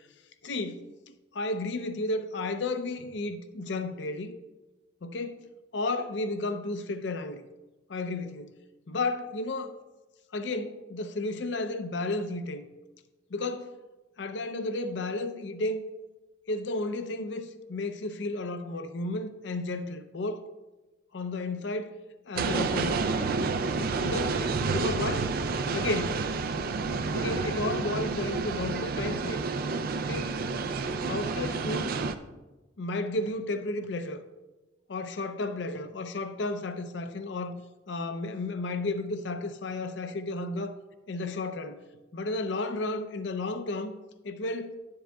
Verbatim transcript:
See, I agree with you that either we eat junk daily, okay, or we become too strict and angry. I agree with you. But you know, again, the solution lies in balanced eating, because at the end of the day, balanced eating is the only thing which makes you feel a lot more human and gentle, both on the inside as well as on the outside. Because why? Again, it, it all boils down to what excites you. Comfort food might give you temporary pleasure, or short-term pleasure, or short-term satisfaction, or uh, m- m- might be able to satisfy or satiate your hunger in the short run. But in the long run, in the long term, it will